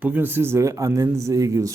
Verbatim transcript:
Bugün sizlere annenizle ilgili